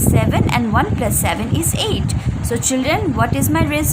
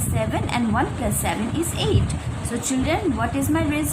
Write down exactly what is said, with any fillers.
seven and one plus seven is eight. So children, what is my result?